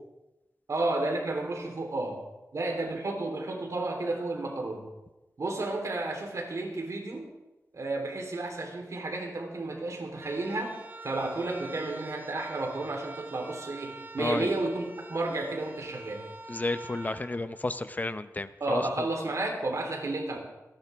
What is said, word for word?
اه، لان احنا بنرشه فوق. اه لا، انت بنحطه بنحطه طبقه كده فوق المكرونه. بص انا ممكن اشوف لك لينك فيديو آه، بحيث يبقى احسن، عشان في حاجات انت ممكن ما تبقاش متخيلها، فابعته لك وتعمل منها انت احلى مكرونه عشان تطلع بص ايه مية اه مية، ويكون معاك مرجع كده وانت شغال. زي الفل، عشان يبقى مفصل فعلا قدام. اه خلاص. اخلص معاك وابعت لك اللينك على